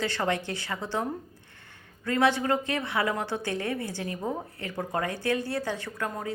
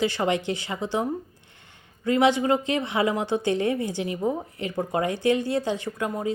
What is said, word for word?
তো সবাইকে স্বাগতম। রুই মাছগুলোকে ভালো মতো তেলে ভেজে নিব। এরপর কড়াই তেল দিয়ে তেল শুকনো মরিচ